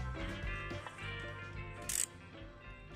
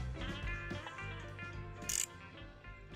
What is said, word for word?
(no speech)